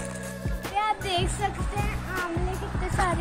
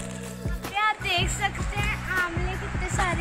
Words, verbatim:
आप देख सकते हैं आमले कितने सारे